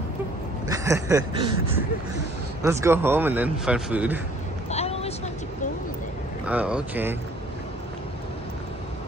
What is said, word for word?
Let's go home and then find food. But I always want to go there. Oh, okay.